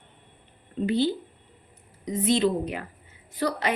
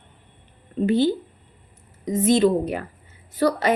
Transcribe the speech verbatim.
भी ज़ीरो हो गया। सो so,